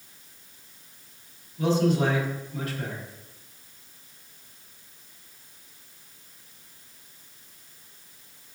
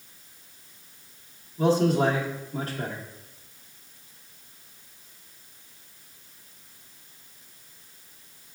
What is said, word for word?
Wilson's Light, much better.